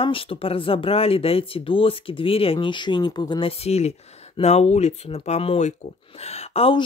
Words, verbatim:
Там, что поразобрали, да, эти доски, двери, они еще и не повыносили на улицу, на помойку. А уже